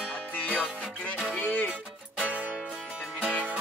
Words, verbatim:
At yo te creí.